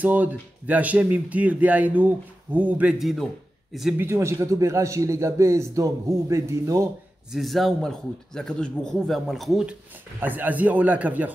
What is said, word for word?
סוד והשם המתיר דהיינו הוא ובדינו. זה בדיוק מה שכתוב ברש"י לגבי סדום, הוא ובדינו, זה זה ומלכות, זה הקדוש ברוך הוא והמלכות, אז, אז היא עולה כביכול.